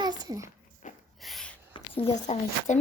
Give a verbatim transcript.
Versene. Şimdi göstermek istemiyorum.